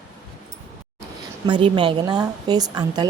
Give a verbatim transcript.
మరి మేఘన ఫేస్ అంతలా